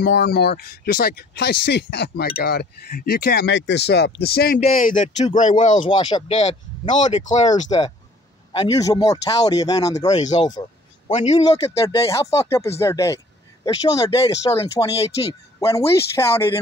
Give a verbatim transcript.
more and more. Just like I see, oh my God, you can't make this up. The same day that two gray whales wash up dead, NOAA declares the unusual mortality event on the gray is over. When you look at their date, how fucked up is their date? They're showing their data started in twenty eighteen. When we counted in